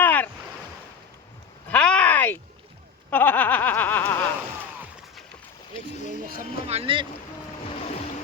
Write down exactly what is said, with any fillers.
Hai. Ini semua mandi.